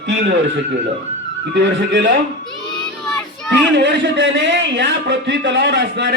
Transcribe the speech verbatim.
तीन वर्ष केलं. किती वर्ष केलं? तीन वर्ष त्याने या पृथ्वी तलावर असणाऱ्या